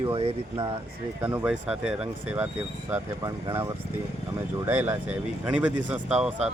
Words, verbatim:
એ રીતના શ્રી કનુભાઈ સાથે રંગ સેવા તીર્થ સાથે પણ ઘણા વર્ષથી અમે જોડાયેલા છે. એવી ઘણી બધી સંસ્થાઓ સાથે